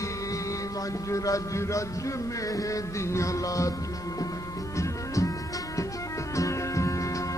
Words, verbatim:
रज रज रज मेहदियां ला तू